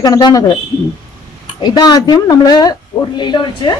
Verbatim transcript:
ഇതാദ്യം നമ്മള് ഉരുളിയിൽ ഒഴിച്ച്